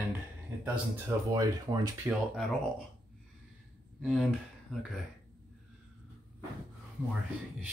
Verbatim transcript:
and it doesn't avoid orange peel at all. And okay, more issues.